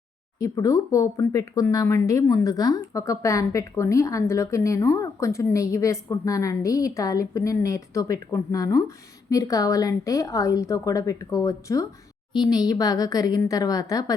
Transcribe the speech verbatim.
ఇప్పుడు పోపును పెట్టుకుందామండి. ముందుగా ఒక ప్యాన్ పెట్టుకొని అందులోకి నేను కొంచెం నెయ్యి వేసుకుంటున్నానండి. ఈ తాలింపు నేను నేతితో పెట్టుకుంటున్నాను. మీరు కావాలంటే ఆయిల్తో కూడా పెట్టుకోవచ్చు. ఈ నెయ్యి బాగా కరిగిన తర్వాత